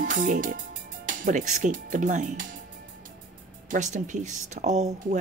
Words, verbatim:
created, but escaped the blame. Rest in peace to all who have